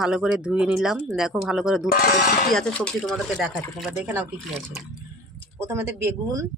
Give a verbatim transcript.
ভালো করে ধুয়ে নিলাম। দেখো ভালো করে ধুতে কী কী আছে সবজি তোমাদেরকে দেখাচ্ছি, তোমরা দেখে নাও কী কী আছে। প্রথমেতে বেগুন,